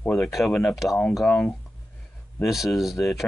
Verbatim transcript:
where they're covering up the Hong Kong. This is the